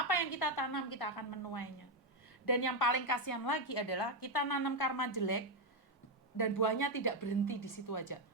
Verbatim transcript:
Apa yang kita tanam, kita akan menuainya. Dan yang paling kasihan lagi adalah kita nanam karma jelek, dan buahnya tidak berhenti di situ aja.